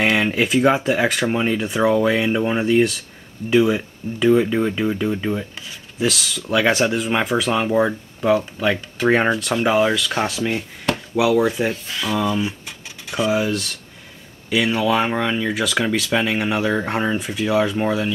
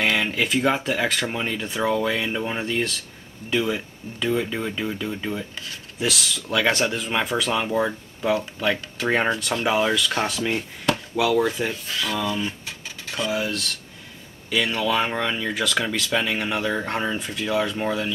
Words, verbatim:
And if you got the extra money to throw away into one of these, do it. Do it, do it, do it, do it, do it. This, like I said, this was my first longboard. About like three hundred some dollars cost me. Well worth it. Um, cause in the long run, you're just going to be spending another one hundred fifty dollars more than